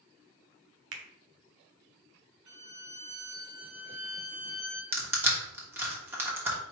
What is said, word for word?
(no speech)